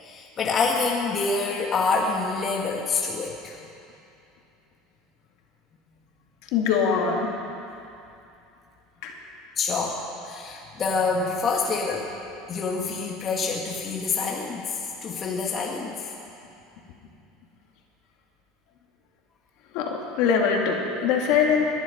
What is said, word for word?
But I think there are levels to it. Go on. Sure. The first level, you don't feel pressure to feel the silence, to fill the silence. Oh, level two. The silence